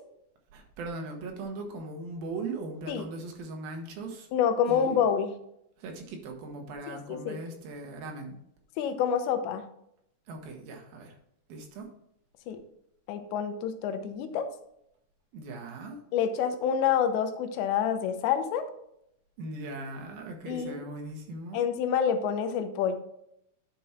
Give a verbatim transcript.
Perdóname, ¿un plato hondo como un bowl o un plato hondo Sí, esos que son anchos no, como un y, bowl. o sea, chiquito, como Sí, para sí, comer sí. este ramen? Sí, como sopa. Ok, ya, a ver, ¿listo? Sí. Ahí pon tus tortillitas. Ya, Le echas una o dos cucharadas de salsa ya, ok, se ve y buenísimo. encima le pones el pollo.